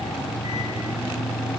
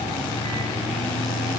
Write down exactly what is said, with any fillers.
(no speech)